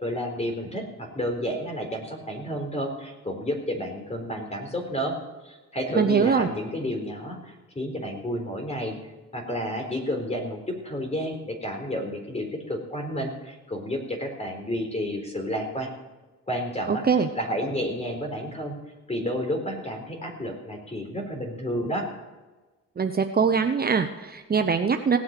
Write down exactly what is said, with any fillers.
Rồi làm điều mình thích hoặc đơn giản á là chăm sóc bản thân thôi, cũng giúp cho bạn cân bằng cảm xúc nữa. Hãy thử Mình ghi hiểu rồi. lại những cái điều nhỏ khiến cho bạn vui mỗi ngày, hoặc là chỉ cần dành một chút thời gian để cảm nhận những cái điều tích cực quanh mình, cũng giúp cho các bạn duy trì được sự lạc quan. Quan trọng á, OK. là hãy nhẹ nhàng với bản thân, vì đôi lúc á, cảm thấy áp lực là chuyện rất là bình thường đó. Mình sẽ cố gắng nha. Nghe bạn nhắc đến